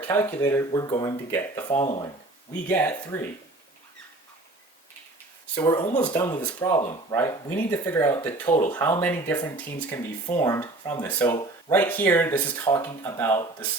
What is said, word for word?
calculator, we're going to get the following. We get three. So we're almost done with this problem, right? We need to figure out the total, how many different teams can be formed from this. So right here, this is talking about the